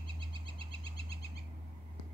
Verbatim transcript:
(no speech)